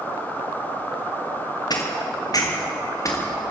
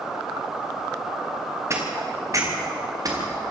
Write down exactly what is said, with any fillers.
(no speech)